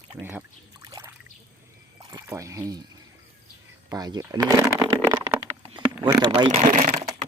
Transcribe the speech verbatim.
นี่ครับก็ปล่อยให้ปลาเยอะอันนี้ว่าจะไว้